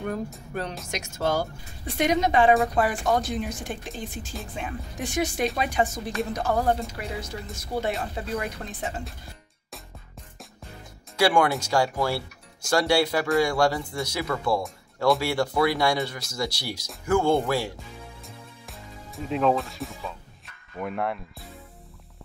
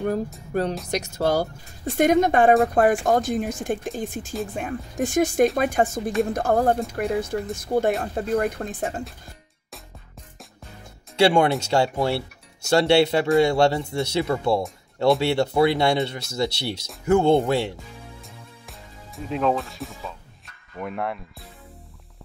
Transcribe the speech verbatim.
Room, room six twelve. The state of Nevada requires all juniors to take the A C T exam. This year's statewide test will be given to all eleventh graders during the school day on February twenty-seventh. Good morning, Sky Point. Sunday, February eleventh is the Super Bowl. It will be the forty-niners versus the Chiefs. Who will win? Who do you think will win the Super Bowl? forty-niners.